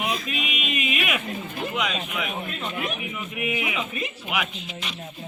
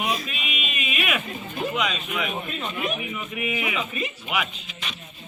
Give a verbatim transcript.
નોકરી શું આય શું આય નોકરી નોકરી નોકરી નોકરી વોચ